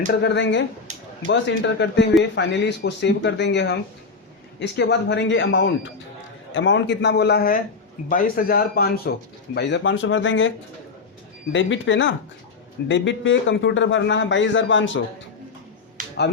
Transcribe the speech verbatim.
Enter कर देंगे। बस एंटर करते हुए फाइनली इसको सेव कर देंगे हम। इसके बाद भरेंगे अमाउंट। अमाउंट कितना बोला है, बाईस हज़ार पाँच सौ बाईस हज़ार पाँच सौ भर देंगे। डेबिट पे ना, डेबिट पे कंप्यूटर भरना है बाईस हज़ार पाँच सौ।